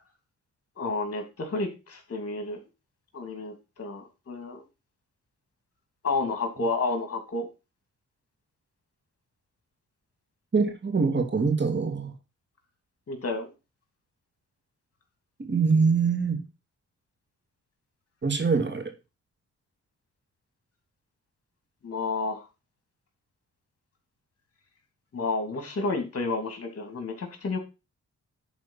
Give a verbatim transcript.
ああ、ネットフリックスで見えるアニメだったら、どれだろう。青の箱は青の箱。え、青の箱見たの？見たよ。うーん。面白いな、あれ。まあ、まあ面白いといえば面白いけど、めちゃくちゃに